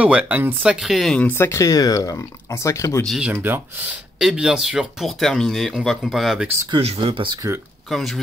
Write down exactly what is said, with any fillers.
Ouais, une sacrée, une sacrée, euh, un sacré body, j'aime bien. Et bien sûr, pour terminer, on va comparer avec ce que je veux parce que, comme je vous